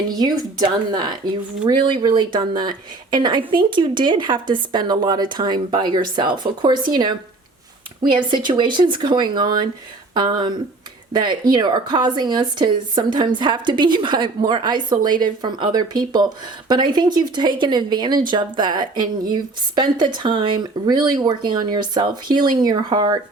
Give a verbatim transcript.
And you've done that. You've really, really done that. And I think you did have to spend a lot of time by yourself. Of course, you know, we have situations going on um, that, you know, are causing us to sometimes have to be more isolated from other people. But I think you've taken advantage of that, and you've spent the time really working on yourself, healing your heart,